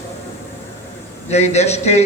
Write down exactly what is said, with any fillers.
যে এই দেশটি